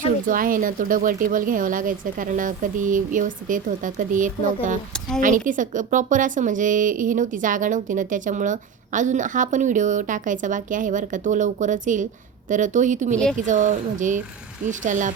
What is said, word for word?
shoot जो आहे ना तो डबल टेबल घ्यावं लागायचं, कारण कधी व्यवस्थित येत होता कधी येत नव्हता, आणि ती सग प्रॉपर असं म्हणजे हे नव्हती, जागा नव्हती ना, त्याच्यामुळं अजून हा पण व्हिडिओ टाकायचा बाकी आहे बरं का, तो लवकरच येईल, तर तोही तुम्ही नक्कीच म्हणजे इंस्टाला